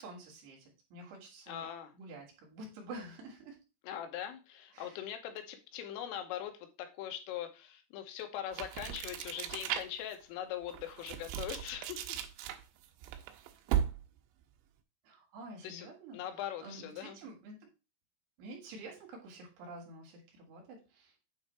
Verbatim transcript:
Солнце светит, мне хочется А. гулять как будто бы. А, да? А вот у меня, когда теп темно, наоборот, вот такое, что, ну, всё, пора заканчивать, уже день кончается, надо отдых уже готовиться. А, То есть, вот серьезно? наоборот всё, Эм, с да? этим это мне интересно, как у всех по-разному всё-таки работает.